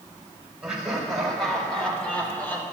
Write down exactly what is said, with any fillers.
(no speech)